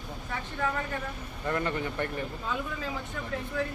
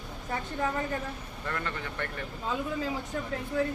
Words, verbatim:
సాక్షి రావాలి కదా. రవణ కొంచెం పైకి లేపు. వాళ్ళు కూడా మేము వచ్చినప్పుడు ఎంక్వైరీ